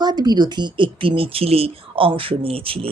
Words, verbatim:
বিরোধী একটি মিছিলে অংশ নিয়েছিলেন।